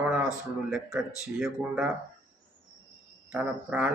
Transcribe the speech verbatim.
రావణాసురుడు లెక్క చేయకుండా తన ప్రాణ